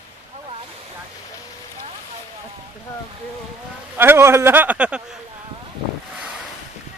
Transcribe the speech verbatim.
Ay, wala.